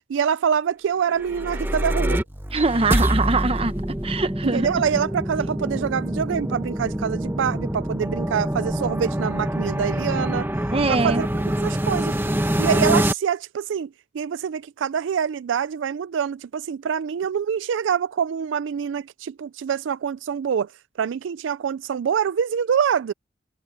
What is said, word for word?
E ela falava que eu era a menina rica da rua. Entendeu? Ela ia lá pra casa pra poder jogar videogame, pra brincar de casa de Barbie, pra poder brincar, fazer sorvete na maquininha da Eliana, é. pra fazer essas coisas. E aí ela se, tipo assim, e aí você vê que cada realidade vai mudando. Tipo assim, pra mim, eu não me enxergava como uma menina que, tipo, tivesse uma condição boa. Pra mim, quem tinha uma condição boa era o vizinho do lado.